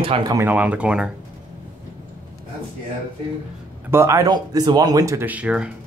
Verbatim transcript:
time coming around the corner. That's the attitude. But I don't, this is one winter this year.